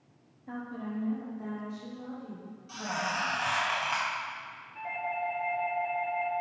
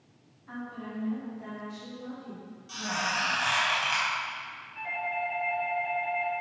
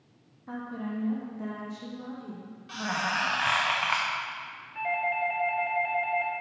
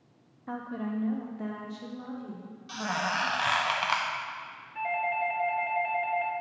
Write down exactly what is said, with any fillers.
Pakuranga da Atibaia